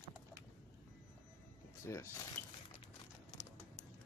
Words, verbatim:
What's this?